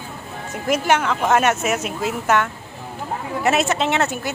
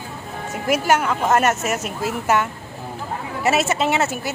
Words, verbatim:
cinquenta lang ako ana sa'yo, cinquenta. Kana isa kay nga na cinquenta.